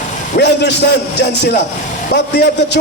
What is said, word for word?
We understand, dyan sila. But they have the choice.